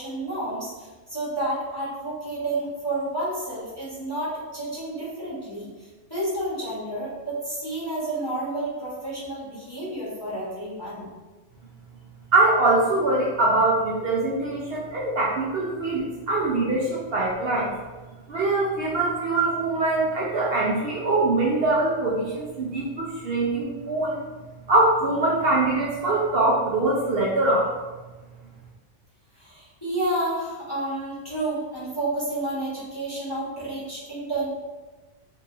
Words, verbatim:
social norms, so that advocating for oneself is not judging differently based on gender but seen as a normal professional behavior for everyone. I also worry about representation in technical fields and leadership pipelines, where fewer fewer women at the entry or mid-level positions lead to shrinking pool of women candidates for top roles later on. Yeah, um, true. And focusing on education outreach, intern